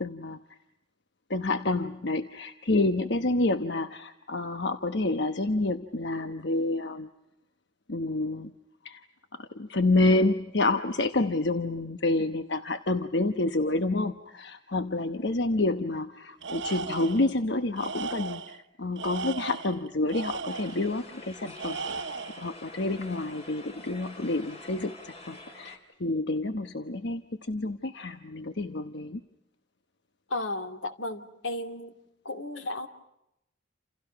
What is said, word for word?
từng từng hạ tầng đấy. Thì những cái doanh nghiệp mà uh, họ có thể là doanh nghiệp làm về uh, um, phần mềm thì họ cũng sẽ cần phải dùng về nền tảng hạ tầng ở bên phía dưới, đúng không? Hoặc là những cái doanh nghiệp mà truyền thống đi chăng nữa thì họ cũng cần uh, có cái hạ tầng ở dưới để họ có thể build up những cái sản phẩm, hoặc là thuê bên ngoài về để build up, để xây dựng sản phẩm. Thì đấy là một số những cái, cái chân dung khách hàng mà mình có thể hướng đến. Ờ, dạ vâng, em cũng đã